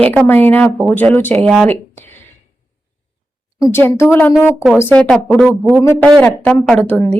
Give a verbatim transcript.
ప్రత్యేకమైన పూజలు చేయాలి. జంతువులను కోసేటప్పుడు భూమిపై రక్తం పడుతుంది.